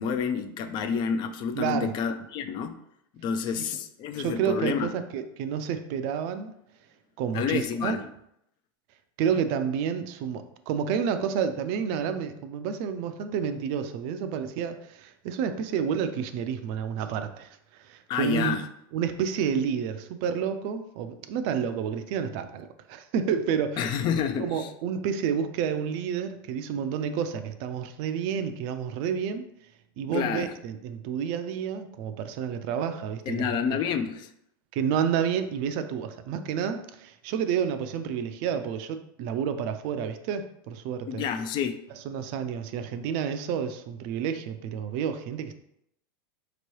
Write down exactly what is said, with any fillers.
mueven y varían absolutamente Claro. cada día, ¿no? Entonces, ese es Yo el creo que hay problema. cosas que, que no se esperaban, como Tal vez igual. quizás, creo que también, sumo- como que hay una cosa, también hay una gran, me como me parece bastante mentiroso, que eso parecía, es una especie de vuelo al kirchnerismo en alguna parte. Ah, Como un- ya. una especie de líder súper loco, o no tan loco, porque Cristina no estaba tan loca, pero como una especie de búsqueda de un líder que dice un montón de cosas, que estamos re bien y que vamos re bien, y vos ves Claro. en, en tu día a día, como persona que trabaja, Que viste, en nada, anda el, bien, pues. que no anda bien y ves a tu, o sea, más que nada, yo que te digo una posición privilegiada, porque yo laburo para afuera, ¿viste? Por suerte, Ya, sí. hace unos años, y en Argentina eso es un privilegio, pero veo gente que